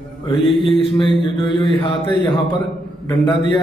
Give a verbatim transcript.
ये इसमें जो जो ये हाथ है यहाँ पर डंडा दिया